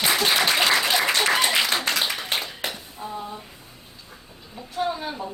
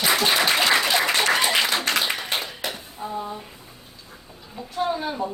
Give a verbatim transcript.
어, 목차로는